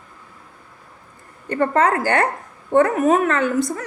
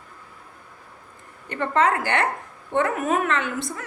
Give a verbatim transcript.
இப்போ பாருங்கள், ஒரு மூணு நாலு நிமிஷம்